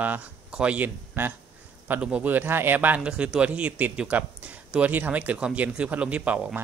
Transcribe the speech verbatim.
คอยเย็นนะพัดลมโอเวอร์ถ้าแอร์บ้านก็คือตัวที่ติดอยู่กับตัวที่ทำให้เกิดความเย็นคือพัดลมที่เป่าออกมา